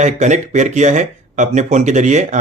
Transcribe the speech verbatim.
connect pair किया है अपने फ़ोन के जरिए